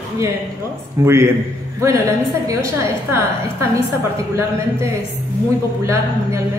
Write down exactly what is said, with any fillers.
Bien, ¿vos? Muy bien. Bueno, la misa criolla, esta, esta misa particularmente es muy popular mundialmente.